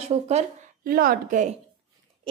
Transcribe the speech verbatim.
होकर लौट गए।